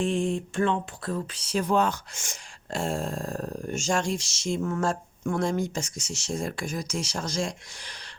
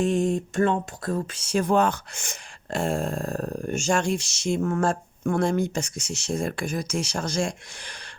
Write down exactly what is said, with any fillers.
les plans pour que vous puissiez voir. Euh, j'arrive chez mon, ma, mon amie parce que c'est chez elle que je téléchargeais.